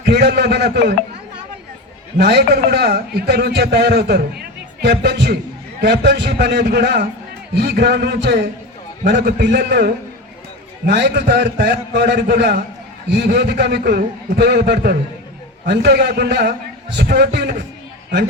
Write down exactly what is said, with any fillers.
క్రీడల్లో మనకు నాయకులు కూడా ఇక్కడ నుంచే తయారవుతారు. కెప్టెన్షిప్ కెప్టెన్షిప్ అనేది కూడా ఈ గ్రౌండ్ నుంచే మనకు పిల్లల్లో నాయకులు తయారు తయారు కావడానికి కూడా ఈ వేదిక మీకు ఉపయోగపడుతుంది. అంతేకాకుండా స్పోర్టివ్ అంటే